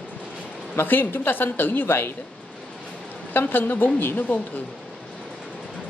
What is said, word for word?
Mà khi mà chúng ta sanh tử như vậy đó, tấm thân nó vốn dĩ nó vô thường.